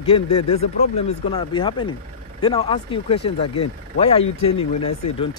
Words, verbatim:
Again, there, there's a problem is going to be happening. Then I'll ask you questions again. Why are you turning when I say don't turn?